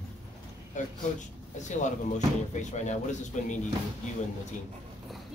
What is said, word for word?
Uh, Coach, I see a lot of emotion in your face right now. What does this win mean to you, you and the team?